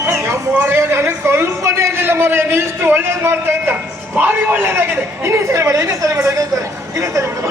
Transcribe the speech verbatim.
ಸ್ವಲ್ಪ ಇಲ್ಲ ಮರ ಇಷ್ಟು ಒಳ್ಳೇದು ಮಾಡ್ತಾ ಇದ್ದ ಭಾರಿ ಒಳ್ಳೇದಾಗಿದೆ. ಇನ್ನೇ ಸರಿ ಮಾಡಿ ಇನ್ನೇ ಸರಿ ಮಾಡಿ ಇನ್ನೇ ಸರಿ ಇನ್ನೇ ಸರಿ